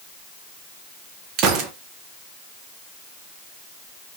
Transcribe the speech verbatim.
(no speech)